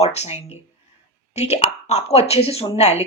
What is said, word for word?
Thoughts आएंगे, ठीक है? आप, आपको अच्छे से सुनना है,